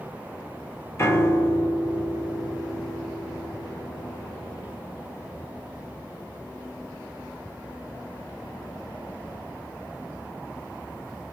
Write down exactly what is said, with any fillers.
(no speech)